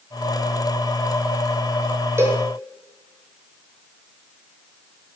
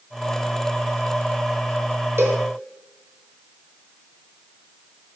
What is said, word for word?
(no speech)